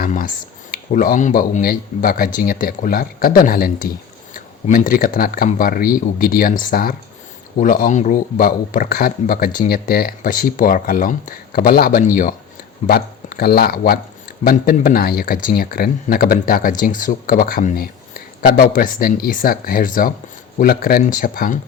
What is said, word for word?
amas ulong ba ungej ba kajing ete kular kadan halenti u menteri katanat kambari u Gideon Sar ulong ru ba u perkhat ba kajing ete pasipor kalong kabala banyo bat kala wat ban pen bana ya kajing yakren nakabanta kajing suk kabakhamne kadbau President Isaac Herzog ulakren shapang